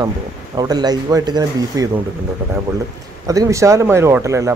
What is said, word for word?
സംഭവം അവിടെ ലൈവായിട്ട് ഇങ്ങനെ ബീഫ് ചെയ്തുകൊണ്ടിരിക്കുന്നുണ്ട് കേട്ടോ ടേബിളിൽ. അധികം വിശാലമായൊരു ഹോട്ടലല്ല,